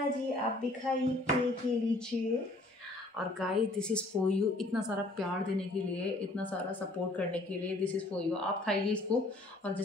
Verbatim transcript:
जी आप भी खाइए के लीजिए। और guys this is for you, इतना सारा प्यार देने के लिए, इतना सारा सपोर्ट करने के लिए, दिस इज़ फॉर यू। आप खाइए इसको और